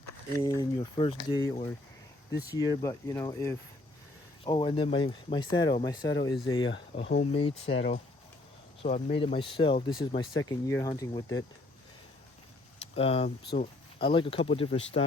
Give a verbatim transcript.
in your first day or this year. But you know, if oh, and then my my saddle my saddle is a, a homemade saddle, so I made it myself. This is my second year hunting with it. Um, so I like a couple different styles.